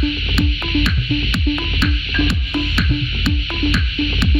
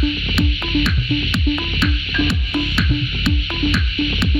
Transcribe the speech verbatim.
(no speech)